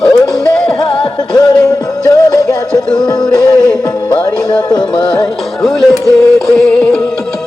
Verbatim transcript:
অন্যের হাত ধরে চলে গেছো দূরে, পারি না তোমায় ভুলে যেতে।